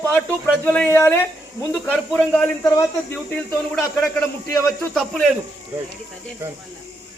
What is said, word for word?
పాటు ప్రజ్వలన చేయాలి. ముందు కర్పూరం కాలిన తర్వాత డ్యూటీలతో కూడా అక్కడక్కడ ముట్టియవచ్చు, తప్పు లేదు.